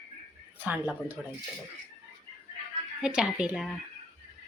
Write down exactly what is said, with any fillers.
सांडला पण थोडा इथं बघा. हे चहा पिला.